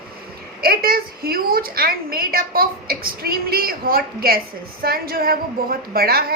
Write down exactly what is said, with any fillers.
It is huge and made up of extremely hot gases. सन जो है वो बहुत बड़ा है